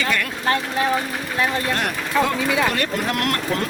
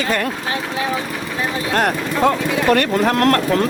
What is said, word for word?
แข็งตัวนี้ผมทำผม